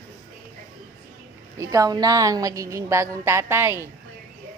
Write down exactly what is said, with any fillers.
Ikaw na ang magiging bagong tatay.